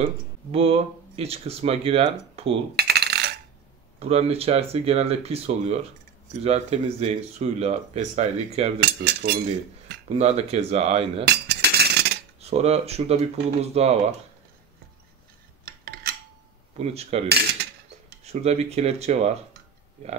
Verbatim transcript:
Bu iç kısma giren pul. Buranın içerisi genelde pis oluyor. Güzel temizleyin, suyla vesaire yıkayabilirsiniz, sorun değil. Bunlar da keza aynı. Sonra şurada bir pulumuz daha var. Bunu çıkarıyoruz. Şurada bir kelepçe var. Yani